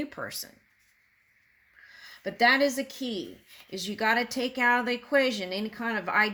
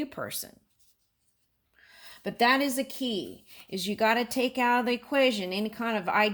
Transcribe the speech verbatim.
person. But that is the key, is you got to take out of the equation any kind of idea